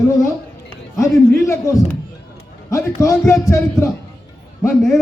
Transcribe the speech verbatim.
అది నీళ్ళ కోసం, అది కాంగ్రెస్ చరిత్ర. మరి